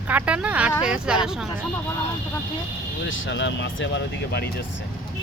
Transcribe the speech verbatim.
কাটা না আটকে গেছে জালের সঙ্গে। ওরে শালা মাছে আবার ওদিকে বাড়ি যাচ্ছে।